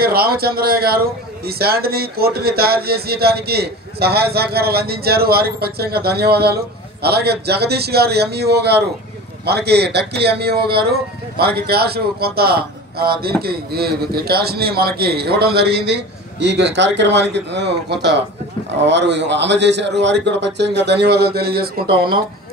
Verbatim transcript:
రామచంద్రయ్య గారు ఈ శాండ్ ని కోర్టుని తయారు చేసేయడానికి సహాయ సహకారాలు అందించారు, వారికి ప్రత్యేకంగా ధన్యవాదాలు. అలాగే జగదీష్ గారు ఎంఈఓ గారు, మనకి డక్కిలి ఎంఈఓ గారు మనకి క్యాష్ కొంత దీనికి క్యాష్ ని మనకి ఇవ్వడం జరిగింది. ఈ కార్యక్రమానికి కొంత వారు అందజేశారు, వారికి కూడా ప్రత్యేకంగా ధన్యవాదాలు తెలియజేసుకుంటా ఉన్నాం.